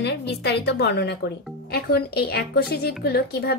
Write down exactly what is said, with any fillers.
বিস্তারিত বর্ণনা করি। এখন এই এককোষী জীবগুলো কিভাবে